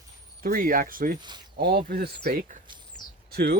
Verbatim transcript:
Three, actually. All of it is fake. Two.